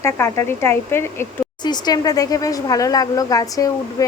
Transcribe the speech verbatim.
একটা কাটারি টাইপের। একটু সিস্টেমটা দেখে বেশ ভালো লাগলো, গাছে উঠবে